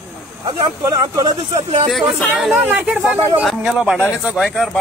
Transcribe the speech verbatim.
आमगेलो भाडालेचो गोंयकार